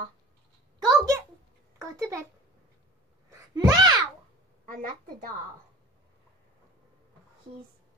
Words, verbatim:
Go get, go to bed. Now! I'm not the doll. He's